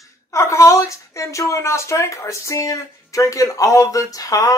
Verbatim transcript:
Alcoholics enjoying our drink are seen drinking all the time.